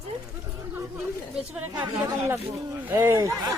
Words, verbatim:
বেশি করে খাবি কম লাগবে এই